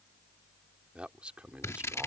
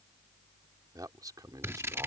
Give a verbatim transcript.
That was coming strong.